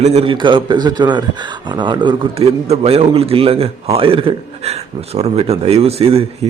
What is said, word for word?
இளைஞர்களுக்காக பேச சொன்னார். ஆனால் ஆண்டவர் குறித்து எந்த பயம் உங்களுக்கு இல்லைங்க. ஆயர்கள் சொரம் போயிட்டோம். தயவு செய்து